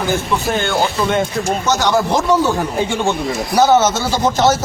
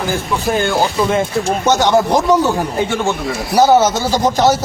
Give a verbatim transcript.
আবার ভোট বন্ধ কেন? এই জন্য বন্ধ করে না না না তাহলে তো ভোট চালাই